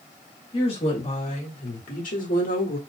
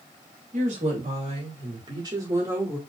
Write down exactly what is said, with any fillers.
Years went by, and the beaches went over.